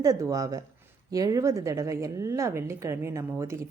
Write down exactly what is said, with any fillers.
இந்த துவாவை எழுபது தடவை எல்லா வெள்ளிக்கிழமையும் நம்ம ஓதிக்கிட்டு